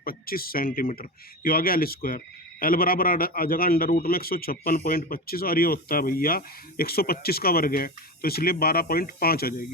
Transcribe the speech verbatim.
पच्चीस सेंटीमीटर, ये आ गया एल स्क्वायर। एल बराबर आ जाएगा अंडर रूट में एक सौ छप्पन पॉइंट पच्चीस और ये होता है भैया एक सौ पच्चीस का वर्ग है, तो इसलिए बारह पॉइंट पाँच आ जाएगी।